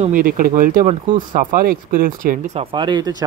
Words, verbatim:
మీరు ఇక్కడికి వెళ్తే మనకు సఫారీ ఎక్స్పీరియన్స్ చేయండి. సఫారీ అయితే